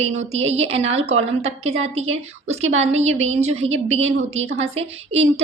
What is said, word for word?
When होती है ये एनाल कॉलम तक के जाती है। उसके बाद में ये वेन जो है ये बिगिन होती है कहाँ से, इंटर